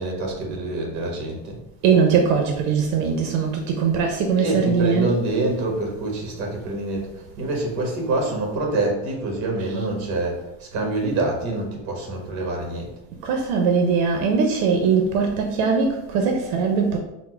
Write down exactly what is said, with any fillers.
le tasche delle- della gente. E non ti accorgi perché giustamente sono tutti compressi come E ti sardine. prendono dentro, per cui ci sta che prendi dentro. Invece questi qua sono protetti, così almeno non c'è scambio di dati e non ti possono prelevare niente. Questa è una bella idea. E invece il portachiavi, cos'è che sarebbe il portachiavi?